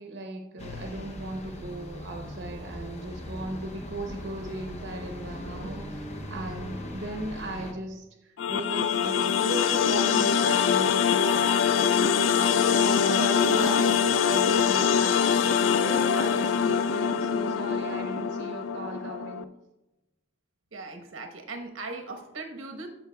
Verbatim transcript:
Like uh, I don't want to go outside and just want to be cozy cozy inside in my house. And then I just do this uh, morning and I just fall asleep. Like, so sorry, I didn't see your call coming. Yeah, exactly. And I often do the